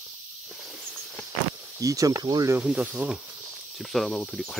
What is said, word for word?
이천 평을 내가 혼자서 집사람하고 둘이